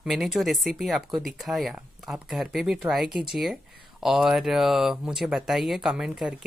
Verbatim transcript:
मैंने जो रेसिपी आपको दिखाया आप घर पे भी ट्राई कीजिए और uh, मुझे बताइए कमेंट करके